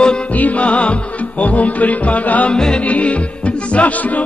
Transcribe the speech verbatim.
Imam ovom pripada meni, zašto